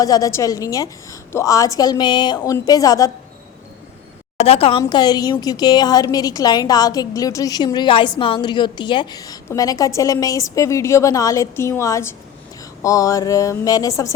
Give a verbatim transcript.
ज़्यादा चल रही हैं, तो आजकल मैं उन पे ज़्यादा ज़्यादा काम कर रही हूँ, क्योंकि हर मेरी क्लाइंट आके ग्लिटरी शिमरी आइस मांग रही होती है। तो मैंने कहा चले मैं इस पे वीडियो बना लेती हूँ आज। और मैंने सबसे